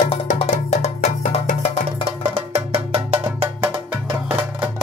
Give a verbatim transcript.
(no speech)